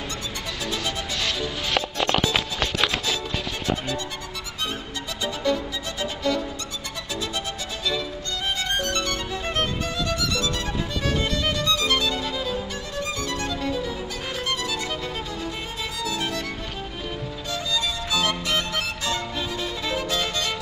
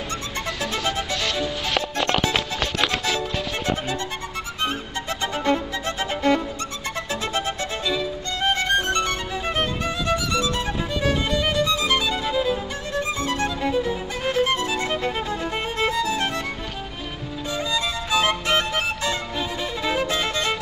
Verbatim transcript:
(no speech)